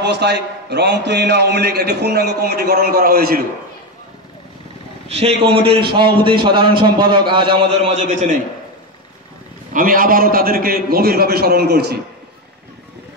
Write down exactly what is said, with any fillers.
অবস্থায় রংপুর আওয়ামী লীগ একটি পূর্ণাঙ্গ কমিটি গঠন করা হয়েছিল। সেই কমিটির সভাপতি সাধারণ সম্পাদক আজ আমাদের মাঝে বেঁচে নেই। আমি আবারও তাদেরকে গভীরভাবে স্মরণ করছি।